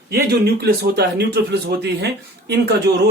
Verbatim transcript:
ये जो न्यूक्लियस होता है, न्यूट्रोफिल्स होती हैं, इनका जो रोल